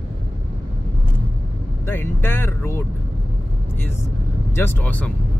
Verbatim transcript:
The entire road is just awesome.